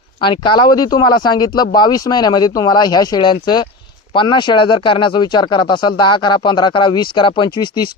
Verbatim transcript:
आणि कालावधी तुम्हाला सांगितलं बावीस महिन्यामध्ये तुम्हाला ह्या शेळ्यांचं पन्नास शेळ्या जर करण्याचा विचार करत असाल दहा करा, पंधरा करा, वीस करा, पंचवीस, तीस